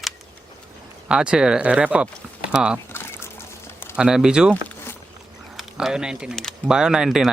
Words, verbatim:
આ છે રેપઅપ. હા, અને બીજું bio ninety nine bio ninety nine